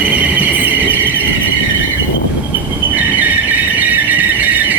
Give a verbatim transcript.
(no speech)